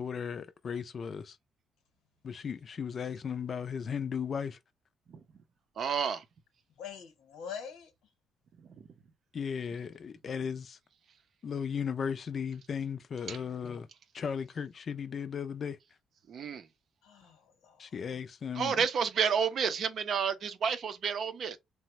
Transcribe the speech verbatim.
what her race was, but she she was asking him about his Hindu wife. Oh. Wait, what? Yeah, at his little university thing for uh, Charlie Kirk shit he did the other day. Mm. She asked him. Oh, they're supposed to be at Ole Miss. Him and uh, his wife supposed to be at Ole Miss.